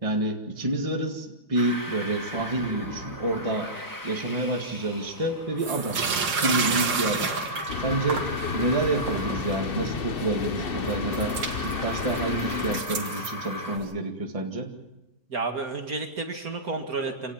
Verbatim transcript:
Yani ikimiz varız. Bir böyle sahil gibi düşün. Orada yaşamaya başlayacağız işte ve bir adam. Kendimiz bir adam. Bence neler yapabiliriz yani? Nasıl kurtulabiliriz? Ya da başta hangi ihtiyaçlarımız için çalışmamız gerekiyor sence? Ya abi öncelikle bir şunu kontrol etmem